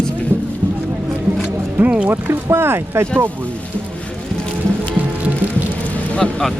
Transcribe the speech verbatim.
Ну, открывай, дай пробуй. А, а